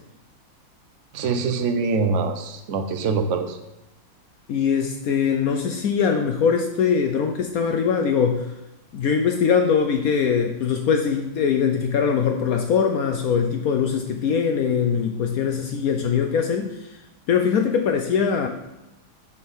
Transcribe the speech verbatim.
Sí, sí, sí, vi más noticias locales. Y este, no sé si a lo mejor este dron que estaba arriba, digo, yo investigando vi que pues, los puedes i- de identificar a lo mejor por las formas o el tipo de luces que tienen y cuestiones así y el sonido que hacen. Pero fíjate que parecía